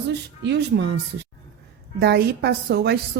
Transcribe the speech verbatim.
e os mansos. Daí passou às